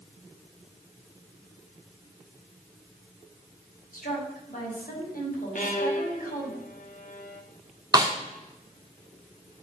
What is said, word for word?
Struck by a sudden impulse,